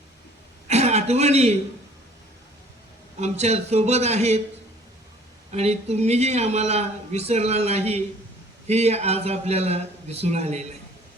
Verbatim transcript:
आठवणी आमच्या सोबत आहेत आणि तुम्हीही आम्हाला विसरला नाही हे आज आपल्याला दिसून आलेलं आहे.